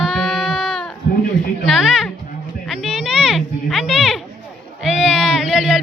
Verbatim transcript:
Nala, Andi ni, Andi. Eh, lihat lihat.